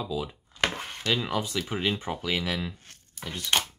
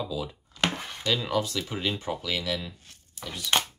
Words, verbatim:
cardboard. They didn't obviously put it in properly, and then they just